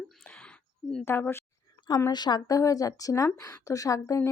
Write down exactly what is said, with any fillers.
তারপর আমরা শাকদা হয়ে যাচ্ছিলাম। তো শাকদা এনে